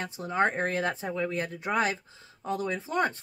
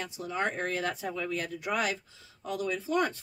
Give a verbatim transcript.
cancel in our area. That's why we had to drive all the way to Florence